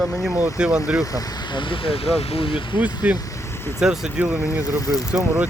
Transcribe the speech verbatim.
Мені молотив Андрюха. Андрюха якраз був у відпустці і це все діло мені зробив. В цьому році